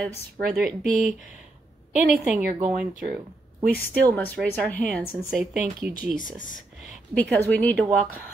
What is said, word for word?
whether it be anything you're going through, we still must raise our hands and say, thank you, Jesus, because we need to walk